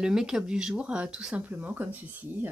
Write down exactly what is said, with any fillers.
Le make-up du jour, tout simplement comme ceci.